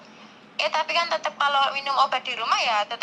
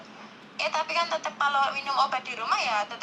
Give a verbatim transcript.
Ya tapi kan tetap kalau minum obat di rumah ya tetap